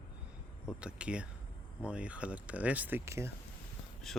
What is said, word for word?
Отакі мої характеристики.